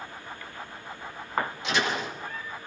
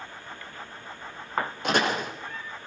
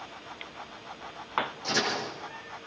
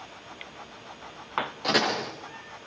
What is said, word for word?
(no speech)